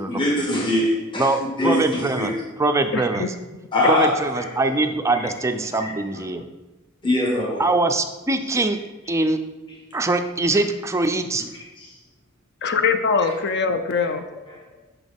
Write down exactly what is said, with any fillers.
No, Prophet Travers, Prophet Travers, Prophet Travers, I need to understand something here. Yeah. I was speaking in, is it Croat? Creole, Creole, Creole.